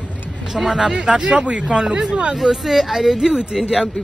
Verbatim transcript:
Some man that trouble you can't look. This one go say I dey deal with Indian people.